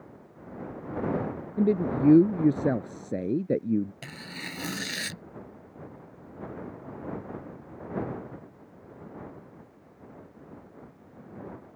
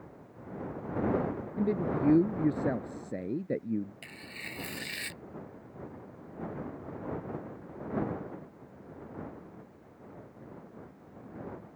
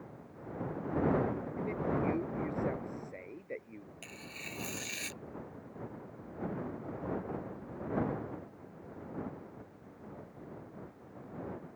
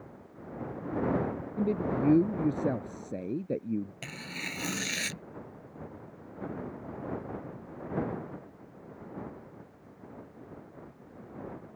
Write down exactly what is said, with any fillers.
And did you yourself say that you...